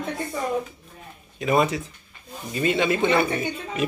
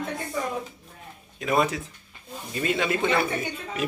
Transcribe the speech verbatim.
Take it out. You don't want it? Give me it now. Me put it.